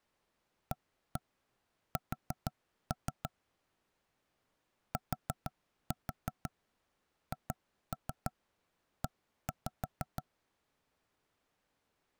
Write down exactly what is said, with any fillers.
(no speech)